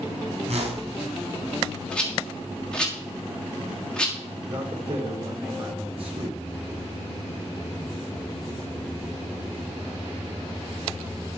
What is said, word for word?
Got the pit running out of the street.